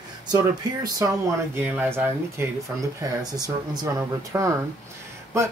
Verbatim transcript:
So it appears someone, again, as I indicated from the past, is certainly going to return. But